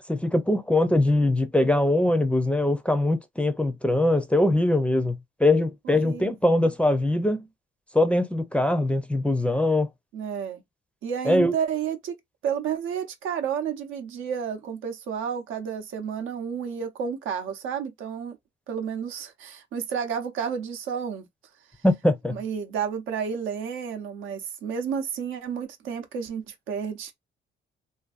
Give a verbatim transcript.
você fica por conta de, de pegar ônibus, né? Ou ficar muito tempo no trânsito, é horrível mesmo. Perde, perde um Horrível. tempão da sua vida só dentro do carro, dentro de busão. É. E É, eu, ainda ia de, pelo menos ia de carona, dividia com o pessoal, cada semana um ia com o carro, sabe? Então, pelo menos não estragava o carro de só um. E dava para ir lendo, mas mesmo assim é muito tempo que a gente perde.